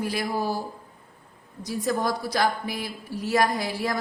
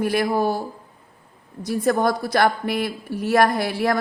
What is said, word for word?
मिले हो, जिनसे बहुत कुछ आपने लिया है लिया